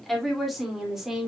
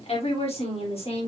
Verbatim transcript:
Everywhere singing in the same